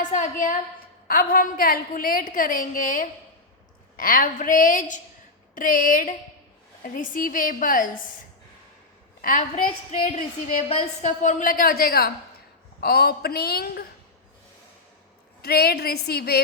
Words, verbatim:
पास आ गया। अब हम कैलकुलेट करेंगे average trade receivables. Average trade receivables का फॉर्मूला क्या हो जाएगा? Opening trade receivable